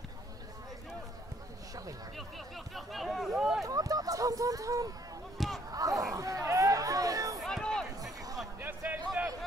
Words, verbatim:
Shoving her. Tom, Tom, Tom, Tom, Tom.